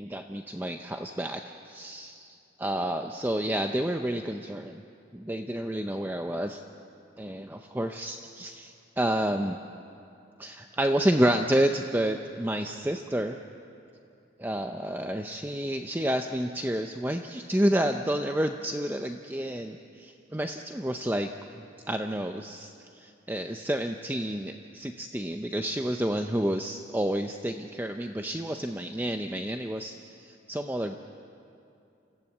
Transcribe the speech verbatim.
and got me to my house back. Uh, so yeah, they were really concerned. They didn't really know where I was, and of course, um, I wasn't granted. But my sister, uh, she she asked me in tears, "Why did you do that? Don't ever do that again." And my sister was like, I don't know, s- uh, seventeen, sixteen, because she was the one who was always taking care of me. But she wasn't my nanny. My nanny was some other